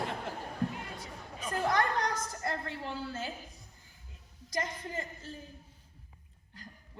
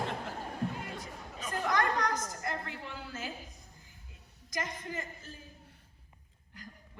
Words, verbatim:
So I've asked everyone this. Definitely